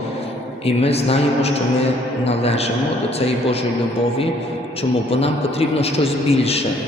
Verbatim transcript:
І ми знаємо, що ми належимо до цієї Божої любові. Чому? Бо нам потрібно щось більше.